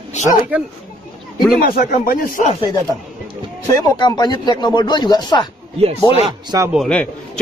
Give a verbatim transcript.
Sah. Tapi kan ini belum masa kampanye sah saya datang. Saya mau kampanye track nomor dua juga sah. Yes, boleh. Sah, sah boleh.